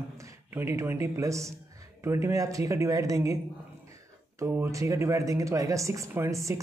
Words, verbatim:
twenty twenty plus twenty में आप three का डिवाइड देंगे तो थ्री का डिवाइड देंगे तो आएगा सिक्स पॉइंट सिक्स